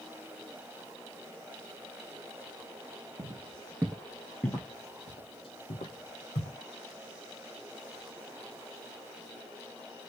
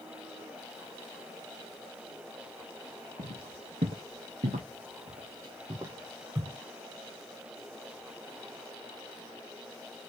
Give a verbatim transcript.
(no speech)